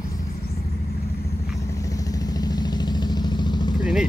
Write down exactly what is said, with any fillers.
Pretty neat.